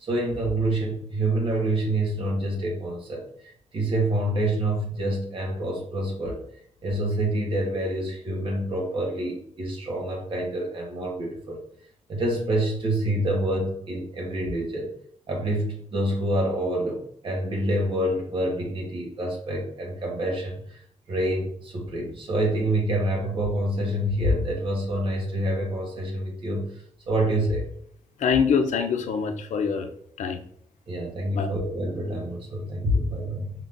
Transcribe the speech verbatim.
So, in conclusion, human evolution is not just a concept, it is a foundation of just and prosperous world. A society that values human properly is stronger, kinder, and more beautiful. Let us pledge to see the worth in every individual, uplift those who are overlooked, and build a world where dignity, respect, and compassion reign supreme. So, I think we can wrap up our conversation here. That was so nice to have a conversation with you. So, what do you say? Thank you. Thank you so much for your time. Yeah, thank you Bye. for your valuable time also. Thank you. Bye bye.